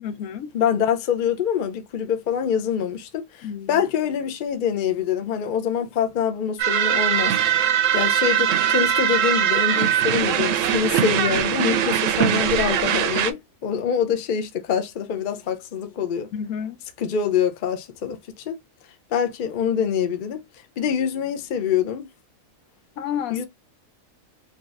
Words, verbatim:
Hı hı. Ben ders alıyordum ama bir kulübe falan yazılmamıştım. Hmm. Belki öyle bir şey deneyebilirim. Hani o zaman partner bulma sorunu olmaz. Yani şeyde, teniste dediğim gibi en büyük sorun o benim tenis seviyem. Mümkünse senden biraz daha iyi. O, ama o da şey işte, karşı tarafa biraz haksızlık oluyor. Hı hı. Sıkıcı oluyor karşı taraf için. Belki onu deneyebilirim. Bir de yüzmeyi seviyorum. Aa, Yüz,